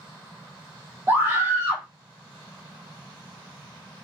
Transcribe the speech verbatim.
(no speech)